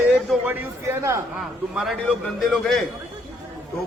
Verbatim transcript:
एक जो word use किया है ना, तो मराठी लोग गंदे लोग है, तो